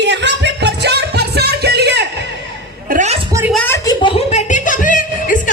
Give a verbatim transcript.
यहाँ पे प्रचार प्रसार के लिए राज परिवार की बहू बेटी को भी इसका